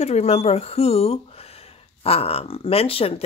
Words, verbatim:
could remember who um, mentioned